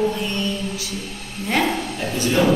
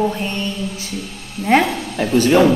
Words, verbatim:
corrente, né? É, inclusive é um